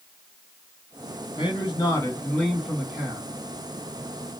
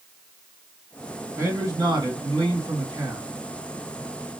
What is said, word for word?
Andrews nodded and leaned from the cab.